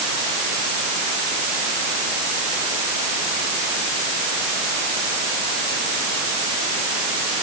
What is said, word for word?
(no speech)